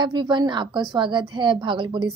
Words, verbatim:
everyone, आपका स्वागत है भागलपुरी